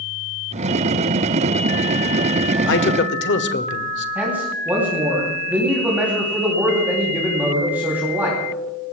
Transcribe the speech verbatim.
I took up the telescope and Hence, once more, the need of a measure for the worth of any given mode of social life.